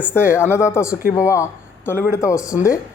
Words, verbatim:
చేస్తే అన్నదాత సుఖీభవ తొలి విడత వస్తుంది.